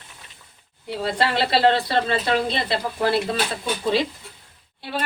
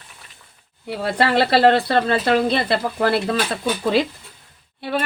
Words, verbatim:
हे बघा चांगला कलर असतो आपल्याला तळून घ्यायचा पकवान एकदम असा कुरकुरीत. हे बघा